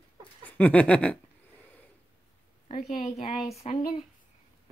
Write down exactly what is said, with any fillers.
Okay, guys, I'm gonna